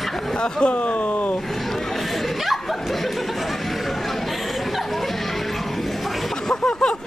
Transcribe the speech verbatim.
Oh. No.